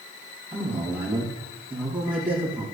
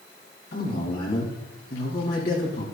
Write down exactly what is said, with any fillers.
I'm all right. You know, go my death upon.